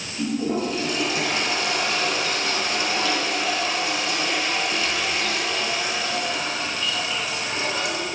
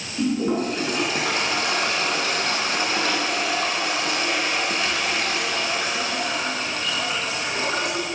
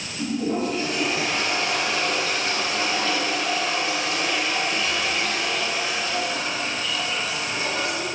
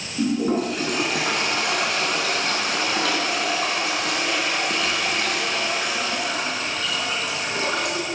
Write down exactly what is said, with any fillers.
(no speech)